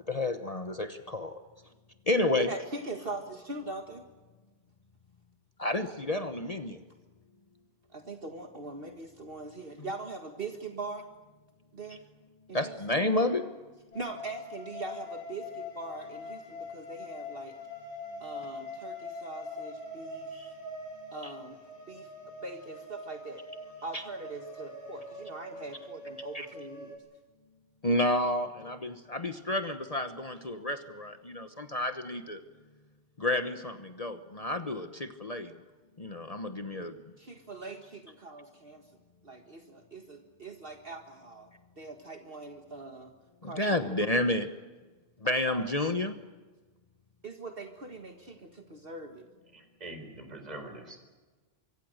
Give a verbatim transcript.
The hash browns, there's extra carbs. Anyway. They got chicken sausage too, don't they? I didn't see that on the menu. I think the one, or maybe it's the ones here. Y'all don't have a biscuit bar there? That's the name of it? No, I'm asking, do y'all have a biscuit bar in Houston? Because they have like um, turkey sausage, beef, um, beef, bacon, stuff like that. Alternatives to pork. Because, you know, I ain't had pork in over ten years. No, and I've been, I be struggling besides going to a restaurant. You know, sometimes I just need to grab me something and go. Now, I do a Chick-fil-A. You know, I'm going to give me a... Chick-fil-A chicken causes cancer. Like, it's a, it's a, it's like alcohol. They're type one... Uh, God damn it. Bam Junior It's what they put in their chicken to preserve it. And the preservatives.